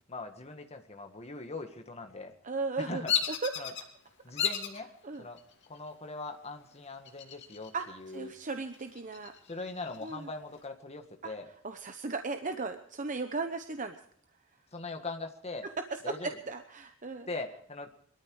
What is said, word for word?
まあ自分で言っちゃうんですけど、まあ僕用意周到なんでその事前にね、そのこのこれは安心安全ですよっていう書類的な書類なのも販売元から取り寄せて、おさすが、えなんかそんな予感がしてたんですか？そんな予感がして大丈夫で、あの